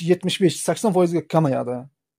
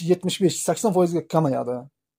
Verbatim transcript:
yetmish besh sakson foizga kamayadi.